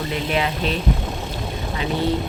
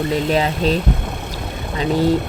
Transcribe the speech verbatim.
ठेवलेले आहे आणि